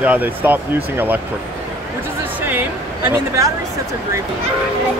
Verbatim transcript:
Yeah, they stopped using electric. Which is a shame. I mean, the battery sets are great.